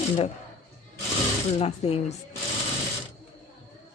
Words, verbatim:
இந்த ஃபுல்லாக சேவிங்ஸ்